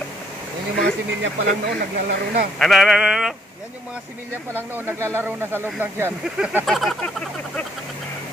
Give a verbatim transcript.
Yan yung mga similya pa lang noon, naglalaro na. Ano, ano, ano, ano? Yan yung mga similya pa lang noon, naglalaro na sa loob ng tiyan.